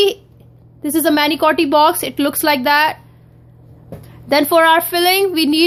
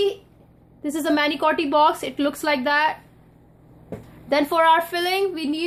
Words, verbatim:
This is a manicotti box. It looks like that. Then for our filling, we need